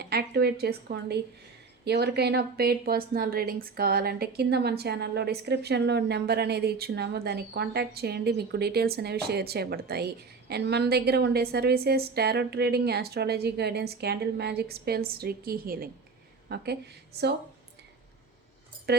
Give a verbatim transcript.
Activate చేసుకోండి. ఎవరికైనా paid personal readings కావాలంటే కింద మన ఛానల్లో డిస్క్రిప్షన్లో నెంబర్ అనేది ఇచ్చున్నాము, దానికి కాంటాక్ట్ చేయండి, మీకు డీటెయిల్స్ అనేవి షేర్ చేయబడతాయి. అండ్ మన దగ్గర ఉండే services tarot trading, astrology guidance, candle magic spells, Ricky healing. Okay, so